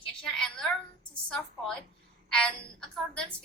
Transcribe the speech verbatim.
and learn to solve problems and accordance